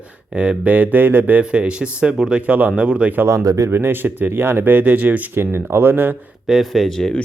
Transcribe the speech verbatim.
e, B D ile B F eşitse buradaki alanla buradaki alan da birbirine eşittir. Yani B D C üçgeninin alanı B F C